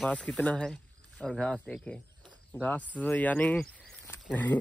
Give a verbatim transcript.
घास कितना है और घास देखे घास यानी